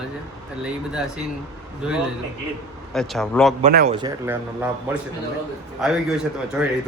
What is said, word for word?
એટલે એ બધા સીન જોઈ લેજો. અચ્છા વ્લોગ બનાવ્યો છે એટલે એનો લાભ મળશે તમને. આવી ગયો છે તમે જોઈ લીધું.